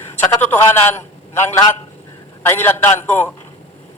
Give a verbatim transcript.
Sa katotohanan ng lahat ay nilagdaan ko